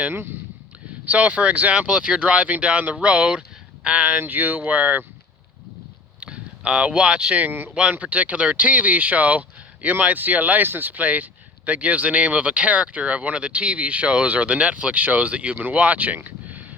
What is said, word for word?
in. So for example, if you're driving down the road and you were uh, watching one particular T V show, you might see a license plate that gives the name of a character of one of the T V shows or the Netflix shows that you've been watching.